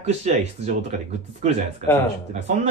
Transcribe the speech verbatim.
ひゃくしあい出場とかでグッズ作るじゃないですか、選手って。なんかそんな